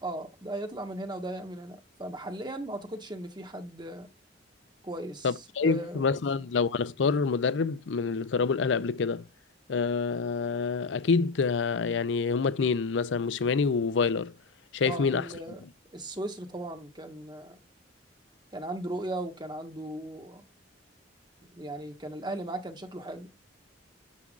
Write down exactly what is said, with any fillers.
اه ده يطلع من هنا وده يعمل هنا، فمحليا ما اعتقدش ان في حد طب كويس. شايف آه مثلا لو هنختار مدرب من اللي دربوا الأهلي قبل كده، آه، أكيد آه، يعني هما اتنين مثلا موسيماني وفايلر، شايف آه، مين أحسن؟ ال- السويسري طبعا كان كان عنده رؤية، وكان عنده يعني كان الأهلي معاه كان شكله حلو.